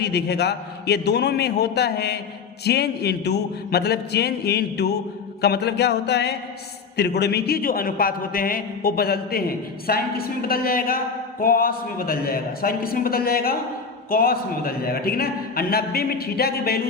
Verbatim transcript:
दिखेगा, ये दोनों में होता है चेंज इनटू, मतलब चेंज इनटू का मतलब क्या होता है, त्रिकोणमितीय जो अनुपात होते हैं वो बदलते हैं। साइन किस में बदल जाएगा, कॉस में बदल जाएगा। साइन किस में बदल जाएगा, कॉस में बदल जाएगा, ठीक है ना। और नब्बे में थीटा की वैल्यू